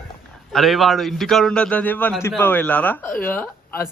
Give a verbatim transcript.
అరే వాడు ఇంటికాడ ఉండద్దని చెప్పి అని తిప్ప వెళ్ళారా?